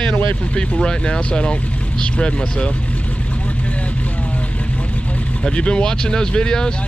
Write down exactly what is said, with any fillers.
Staying away from people right now so I don't spread myself. Have you been watching those videos?